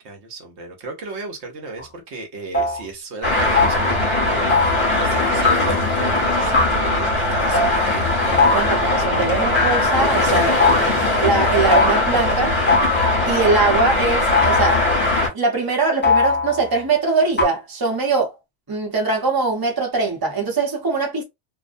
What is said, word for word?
Gallo sombrero. Creo que lo voy a buscar de una vez porque eh, sí, es suena muy Bueno, porque el sombrero es una cosa, o sea, la, el arena es blanca y el agua es, o sea, la primera, los primeros, no sé, tres metros de orilla son medio, mm, tendrán como un metro treinta. Entonces eso es como una piscina